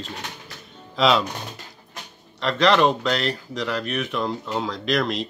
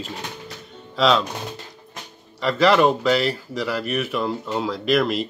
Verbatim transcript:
Excuse me. Um, I've got Old Bay that I've used on, on my deer meat,